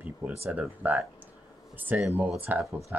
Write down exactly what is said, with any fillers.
people instead of like the same old type of like